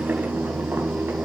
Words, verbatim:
(no speech)